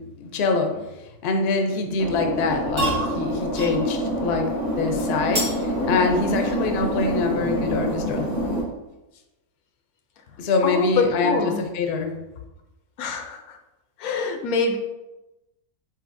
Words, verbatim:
cello, and then he did like that, like he, he changed like this side, and he's actually now playing a very good orchestra. So maybe oh, I am just a hater. Maybe